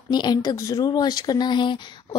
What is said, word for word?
ने एंड तक ज़रूर वॉच करना है।